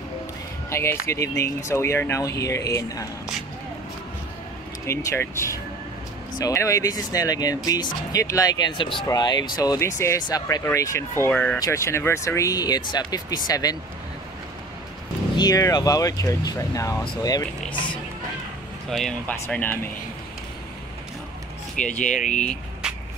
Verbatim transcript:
Hi guys, good evening. So we are now here in uh, in church. So anyway, this is Nell again. Please hit like and subscribe. So this is a preparation for church anniversary. It's a fifty-seventh year of our church right now. So everything is. So yung pastor namin, si Kuya Jerry.